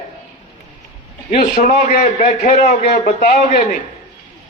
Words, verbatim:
ये सुनोगे, बैठे रहोगे, बताओगे नहीं।